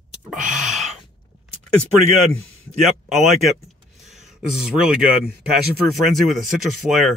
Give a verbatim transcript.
It's pretty good. Yep, I like it. This is really good. Passion fruit frenzy with a citrus flair.